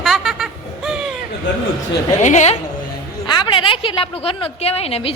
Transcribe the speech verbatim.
આપણે રાખીએ એટલે આપણું ઘરનું જ કહેવાય ને.